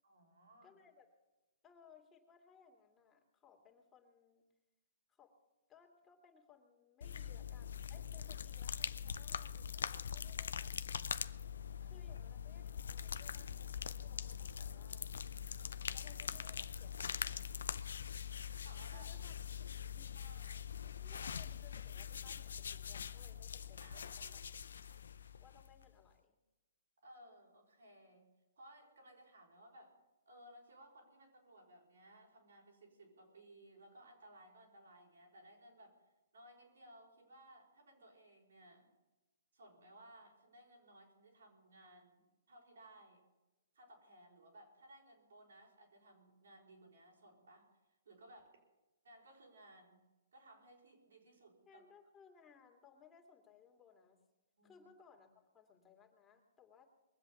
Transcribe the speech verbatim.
อ๋อก็เลยแบบเออคิดว่าถ้าอย่างนั้นอ่ะขอเป็นคนขอก็ก็เป็นคนไม่ดีละกันเอ้ยเป็นคนดีละกันเพราะว่าถึงแม้เราก็ไม่ได้แบบคืออย่างนั้นเราก็ยังทำอะไรเพื่อบ้านเมืองที่เราก็ตั้งใจว่าแล้วเราก็ไม่ได้แบบเสียหายอะไรแต่ว่าด้วยความที่ที่ทำงานคือหมายถึงว่าที่บ้านมีแต่กินเนี่ยก็เลยไม่จำเป็นว่าจะต้องแบบว่าต้องได้เงินอะไรเออโอเคเพราะกำลังจะถามนะว่าแบบเออเราคิดว่าคนที่เป็นตำรวจแบบเนี้ยทำงานเป็นสิบสิบกว่าปีแล้วก็อันตรายก็อันตรายอย่างเงี้ยแต่ได้เงินแบบน้อยนิดเดียวคิดว่าถ้าเป็นตัวเองเนี่ยสนไหมว่าฉันได้เงินน้อยฉันจะทำงานเท่าที่ได้ค่าตอบแทนหรือว่าแบบถ้าได้เงินโบนัสอาจจะทำงานดีกว่านี้สนปะหรือก็แบบงานก็คืองานก็ทำให้ที่ดีที่สุดกับงานก็คืองานตรงไม่ได้สนใจเรื่องโบนัสอืคือเมื่อก่อนมอะตองเป็นคนสนใจมากนะแต่ว่า